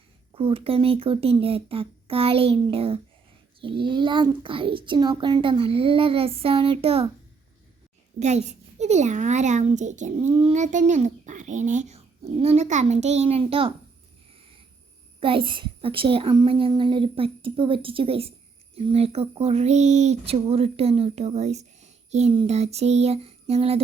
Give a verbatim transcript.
കൂർക്കമീക്കൂട്ടിൻ്റെ തക്കാളി ഉണ്ട്. എല്ലാം കഴിച്ച് നോക്കണം കേട്ടോ, നല്ല രസമാണ് കേട്ടോ. ഗൈസ്, ഇതിലാരാവും ജയിക്കാൻ നിങ്ങൾ തന്നെ ഒന്ന് പറയണേ, ഒന്നൊന്ന് കമൻറ്റ് ചെയ്യണം കേട്ടോ ഗൈസ്. പക്ഷേ അമ്മ ഞങ്ങളൊരു പറ്റിപ്പ് പറ്റിച്ചു ഗൈസ്. ഞങ്ങൾക്ക് കുറേ ചോറിട്ട് തന്നു കേട്ടോ ഗൈസ്. എന്താ ചെയ്യുക, ഞങ്ങളത്